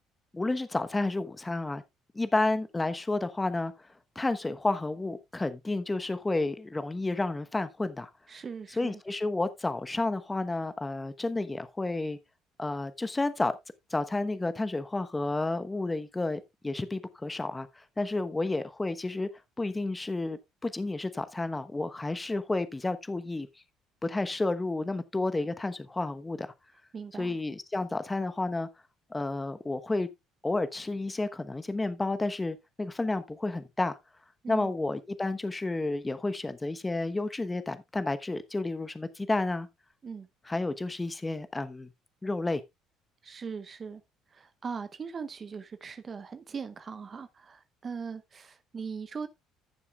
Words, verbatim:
无论是早餐还是午餐啊，一般来说的话呢，碳水化合物肯定就是会容易让人犯混的。是是。所以其实我早上的话呢，呃，真的也会呃，就虽然早早早餐那个碳水化合物的一个也是必不可少啊，但是我也会其实不一定是不仅仅是早餐了，我还是会比较注意，不太摄入那么多的一个碳水化合物的。所明白。以像早餐的话呢，呃，我会偶尔吃一些可能一些面包，但是那个分量不会很大。那么嗯。我一般就是也会选择一些优质的一些胆蛋白质，就例如什么鸡蛋啊，嗯。还有就是一些，嗯，肉类。是是。啊，听上去就是吃得很健康哈。呃，你说